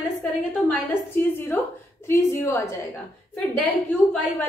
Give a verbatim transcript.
Minus करेंगे तो minus three zero three zero आ जाएगा। फिर डेल क्यूब वाई